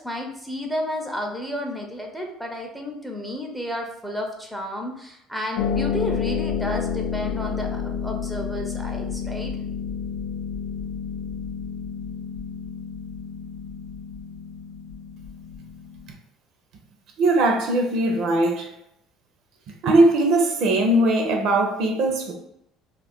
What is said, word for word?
might see them as ugly or neglected, but I think to me they are full of charm, and beauty really does depend on the observer's eyes, right? You're absolutely right. And I feel the same way about people's